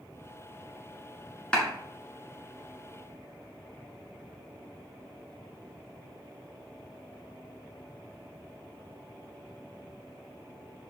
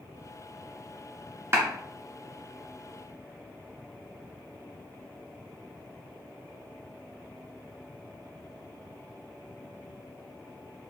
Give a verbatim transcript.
(no speech)